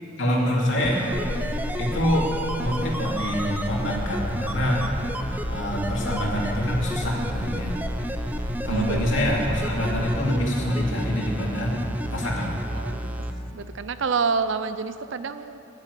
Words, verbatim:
Kalau menurut saya itu mungkin lebih ditambahkan karena uh, persahabatan itu kan susah. Kalau bagi saya persahabatan itu lebih susah dicari daripada pasangan. Betul, karena kalau lawan jenis tuh kadang